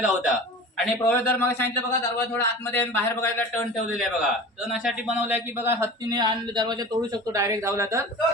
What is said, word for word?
होता आणि प्रवेशद्वार मग सांगितलं बघा दरवाजा थोडा आतमध्ये आणि बाहेर बघायला टर्न ठेवलेला आहे बघा. टर्न अशासाठी बनवलाय की बघा हत्तीने आणि दरवाजा तोडू शकतो डायरेक्ट धावला तर.